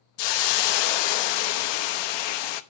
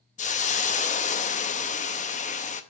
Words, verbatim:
(no speech)